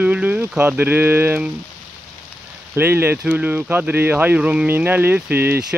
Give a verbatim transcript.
Leyletülü kadrim Leyletülü kadri hayrun minel fi